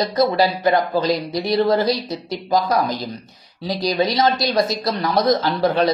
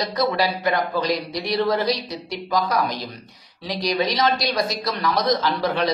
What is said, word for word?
உடன்பிறப்புகளின் திடீர் வருகை தித்திப்பாக அமையும். இன்னைக்கு வெளிநாட்டில் வசிக்கும் நமது அன்பர்களுக்கு